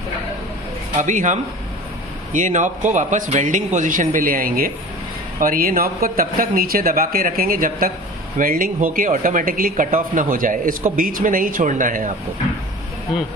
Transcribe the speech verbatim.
अभी हम ये नॉब को वापस वेल्डिंग पोजीशन पे ले आएंगे और ये नॉब को तब तक नीचे दबा के रखेंगे जब तक वेल्डिंग होके ऑटोमेटिकली कट ऑफ ना हो जाए। इसको बीच में नहीं छोड़ना है आपको।